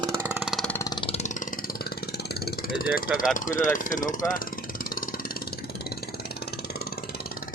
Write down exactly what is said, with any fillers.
এই যে একটা ঘাট করে রাখছে নৌকা।